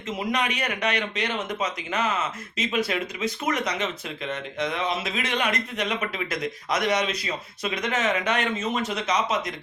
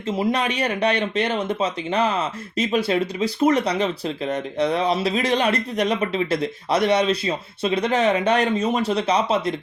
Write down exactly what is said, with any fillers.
இதுக்கு முன்னாடியே ரெண்டாயிரம் பேரை வந்து பார்த்தீங்கன்னா பீப்புள்ஸ் எடுத்துகிட்டு போய் ஸ்கூலில் தங்க வச்சிருக்கிறாரு. அதாவது அந்த வீடுகள்லாம் அடித்து செல்லப்பட்டு விட்டது, அது வேற விஷயம். ஸோ கிட்டத்தட்ட ரெண்டாயிரம் ஹியூமன்ஸ் வந்து காப்பாற்றிருக்கு.